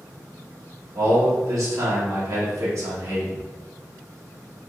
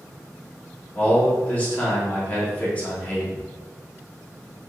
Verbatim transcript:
All this time I've had a fix on Hayden.